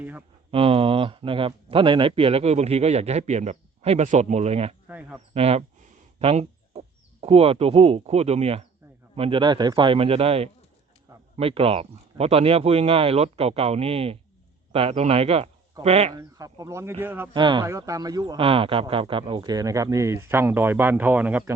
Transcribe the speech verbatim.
ครับอ๋อนะครับถ้าไหนไหนเปลี่ยนแล้วก็บางทีก็อยากจะให้เปลี่ยนแบบให้มันสดหมดเลยไงใช่ครับนะครับทั้งขั้วตัวผู้ขั้วตัวเมียมันจะได้สายไฟมันจะได้ไม่กรอบเพราะตอนนี้พูดง่ายๆรถเก่าๆนี่แต่ตรงไหนก็แปะครับความร้อนก็เยอะครับไฟก็ตามอายุอ่าครับครับครับโอเคนะครับนี่ช่างดอยบ้านท่อนะครับ